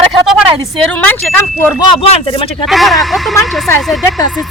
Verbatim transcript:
খেতে পাঠাই দিচ্ছে এরকম মানুষের কাম করবো বন্ধ মানুষের খেতে পাঠা কত মানুষ চাইছে দেখতে